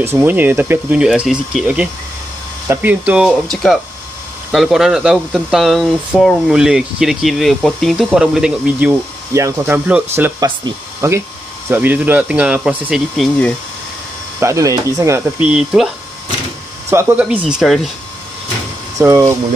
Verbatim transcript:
semuanya, tapi aku tunjuklah sikit-sikit, okey. Tapi untuk aku cakap, kalau korang nak tahu tentang formula kira-kira potting tu, korang boleh tengok video yang aku akan upload selepas ni, okey. Sebab video tu dah tengah proses editing je. Tak adalah edit sangat, tapi itulah sebab aku agak busy sekarang ni. So mula